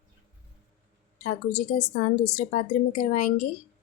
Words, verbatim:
ठाकुर जी का स्नान दूसरे पात्र में करवाएंगे।